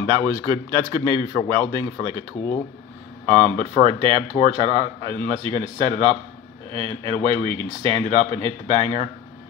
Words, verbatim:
That was good. That's good maybe for welding, for like a tool. Um, but for a dab torch, I don't, unless you're going to set it up in, in a way where you can stand it up and hit the banger,